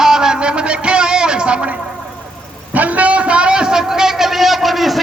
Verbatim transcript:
ਨਿੰਮ ਦੇਖੇ ਉਹ ਸਾਹਮਣੇ ਥੱਲੇ ਸਾਰੇ ਸੁੱਕੇ ਕੱਲੀਆਂ ਪਵੀਸ